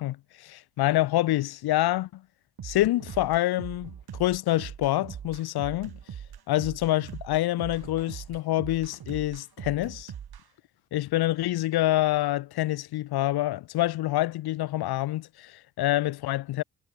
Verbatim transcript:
Hm. Meine Hobbys, ja, sind vor allem größtenteils Sport, muss ich sagen. Also zum Beispiel eine meiner größten Hobbys ist Tennis. Ich bin ein riesiger Tennisliebhaber. Zum Beispiel heute gehe ich noch am Abend äh, mit Freunden Tennis.